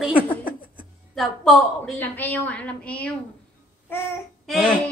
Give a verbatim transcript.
đi. Giờ bộ đi làm eo à, làm eo. Ê.